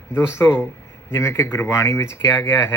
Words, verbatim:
ਦੋਸਤੋ, ਜਿਵੇਂ ਕਿ ਗੁਰਬਾਣੀ ਵਿੱਚ ਕਿਹਾ ਗਿਆ ਹੈ,